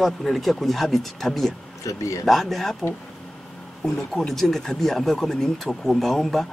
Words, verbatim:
Unaelekea kwenye habit, tabia. Tabia. Baada ya hapo unakuwa unajenga tabia ambayo kama ni mtu wa kuombaomba